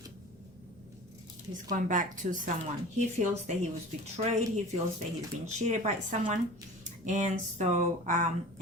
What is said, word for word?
He's going back to someone. He feels that he was betrayed. He feels that he's been cheated by someone. And so, um,